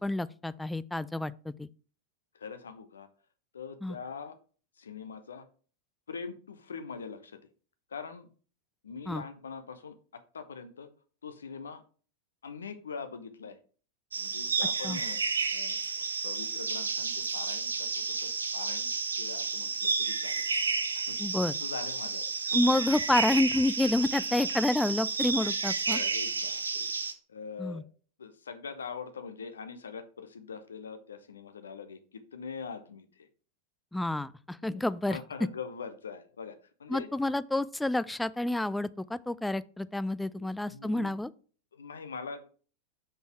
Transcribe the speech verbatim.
पण लक्षात आहे, ताजं वाटतं ते. खरं सांगू का? तर हां. त्या सिनेमाचा फ्रेम टू फ्रेम माझ्या लक्षात आहे. कारण मी हां. लहानपणापासून आत्तापर्यंत तो सिनेमा अनेक वेळा बघितलाय. म्हणजे जसं आपण अच्छा. अ, अ, पवित्र ग्रंथांचे पारायण करतो तसं पारायण केलं असं म्हटलं तरी चालेल. बरं. असं झालंय माझ्यावर. मग अ, पारायण तुम्ही केलं, मग त्यातला एखादा डायलॉग तरी म्हणू टाका? अरे बापरे! अ, हां. तर सगळ्यात आवडतं म्हणजे आणि सगळ्यात प्रसिद्ध असलेला त्या सिनेमाचा डायलॉग आहे, कितने आदमी थे. हां. गब्बर. गब्बरचा आहे बघा. मग म्हणजे तुम्हाला तोच लक्षात आणि आवडतो का तो कॅरेक्टर त्यामध्ये तुम्हाला असं म्हणावं? नाही मला